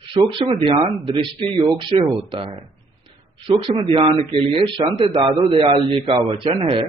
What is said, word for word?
सूक्ष्म ध्यान दृष्टि योग से होता है। सूक्ष्म ध्यान के लिए संत दादो दयाल जी का वचन है,